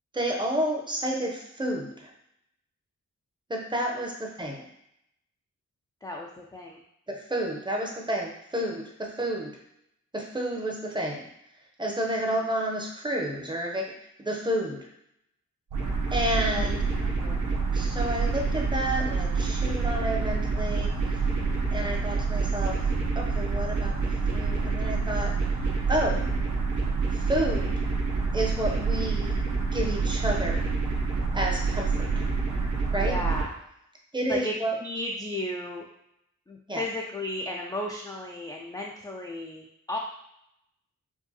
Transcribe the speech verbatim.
They all cited food. That that was the thing. That was the thing. The food, that was the thing. Food, the food. The food was the thing. As though they had all Mhm. gone on this cruise or a vac the food. And so I looked at that and I chewed on it mentally, and I thought to myself, "Okay, what about the food?" And then I thought, "Oh, food is what we give each other as comfort, right? Yeah. It Like, is it what" feeds you m Yeah. physically and emotionally and mentally, all